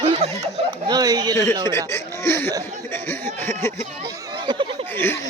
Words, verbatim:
No,